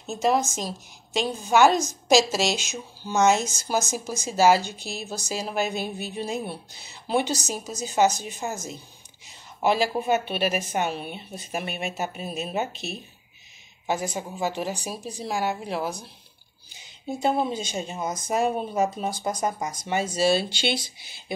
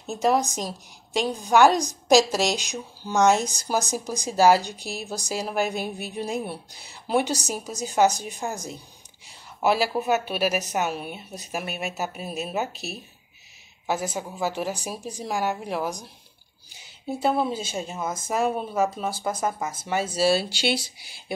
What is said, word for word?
Então, assim, tem vários petrechos, mas com uma simplicidade que você não vai ver em vídeo nenhum. Muito simples e fácil de fazer. Olha a curvatura dessa unha, você também vai estar aprendendo aqui. Fazer essa curvatura simples e maravilhosa. Então, vamos deixar de enrolação, vamos lá para o nosso passo a passo. Mas antes, eu